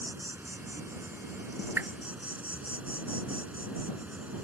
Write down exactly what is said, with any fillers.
(no speech)